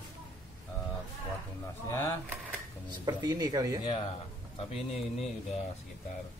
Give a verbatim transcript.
uh, kuah tunasnya. Kemudian, seperti ini kali ya? Ya, tapi ini ini udah sekitar